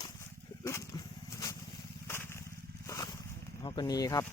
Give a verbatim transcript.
ฮอกกานีครับ